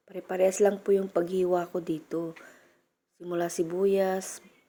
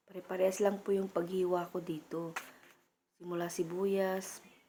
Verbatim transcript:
Pare-parehas lang po yung paghiwa ko dito. Simula sibuyas,